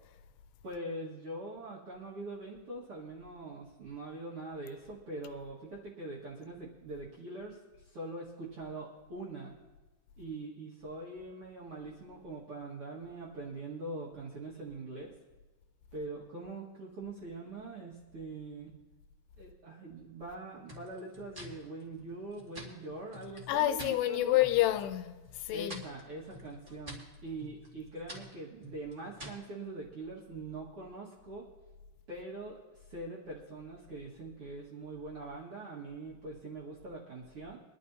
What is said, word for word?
Pues yo acá no ha habido eventos, al menos no ha habido nada de eso, pero fíjate que de canciones de, de The Killers solo he escuchado una y, y soy medio malísimo como para andarme aprendiendo canciones en inglés, pero ¿cómo, cómo se llama? Este... eh, ay, va, va la letra de When You, When You're, algo así. Ay, sí, When You Were Young. Sí. Esa, esa canción. Y, y créanme que de más canciones de The Killers no conozco, pero sé de personas que dicen que es muy buena banda. A mí pues sí me gusta la canción.